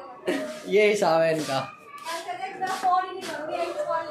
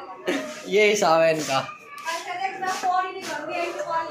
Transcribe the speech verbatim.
ये हिसाब है इनका।